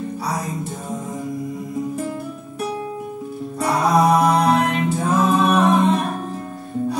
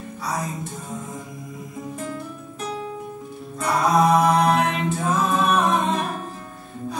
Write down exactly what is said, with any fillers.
I'm done. I'm done.